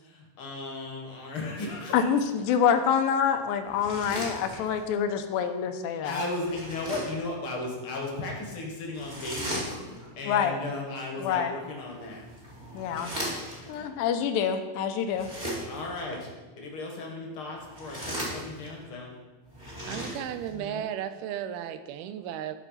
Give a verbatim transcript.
Um, or Did you work on that like all night? I feel like you were just waiting to say that. I was, you know what, you know what, I was, I was practicing sitting on stage, and right. um, I was right. like, working on that. Yeah, as you do, as you do. All right. Anybody else have any thoughts before I start something down? I'm kind of mad. I feel like Gang Vibe